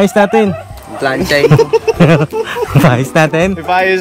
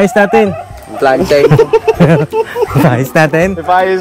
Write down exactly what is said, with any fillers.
Ayos natin. Plancha yun. Ayos natin.